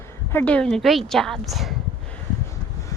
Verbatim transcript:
are doing great jobs.